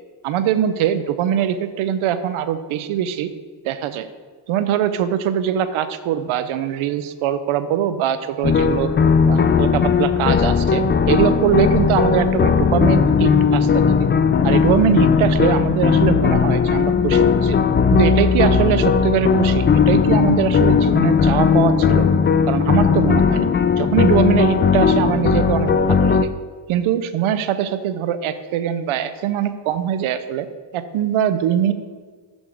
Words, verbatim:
আমাদের মধ্যে ডোপামিনের ইফেক্টটা কিন্তু এখন আরো বেশি বেশি দেখা যায়। তোমার ধরো ছোট ছোট যেগুলো কাজ করবা, যেমন রিলস স্ক্রল করা বলো বা ছোট যেগুলো হালকা পাতলা কাজ আছে, এগুলো করলে কিন্তু আমাদের একটা ডোপামিন হিট আসতে থাকে। আর এই ডোপামিন হিট আসলে আমাদের আসলে মনে হয় যে আমরা খুশি হচ্ছি। তো এটাই কি আসলে সত্যিকারের খুশি? এটাই কি আমাদের আসলে জীবনের চাওয়া পাওয়া ছিল? কারণ আমার তো মনে হয় না। যখনই ডোপামিনের হিটটা আসে আমার নিজেকে অনেক ভালো লাগে, কিন্তু সময়ের সাথে সাথে ধরো এক সেকেন্ড বা এক সেকেন্ড অনেক কম হয়ে যায় আসলে, এক মিনিট বা দুই মিনিট